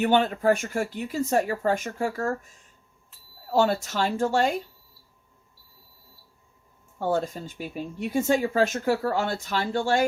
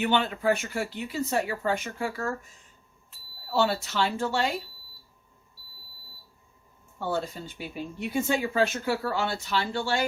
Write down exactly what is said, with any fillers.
you want it to pressure cook, you can set your pressure cooker on a time delay. I'll let it finish beeping. You can set your pressure cooker on a time delay